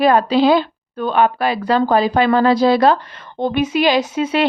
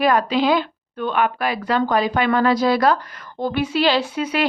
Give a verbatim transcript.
आते हैं तो आपका एग्ज़ाम क्वालिफाई माना जाएगा। ओबीसी या एससी से